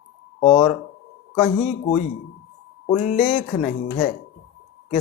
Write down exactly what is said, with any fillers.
और कहीं कोई उल्लेख नहीं है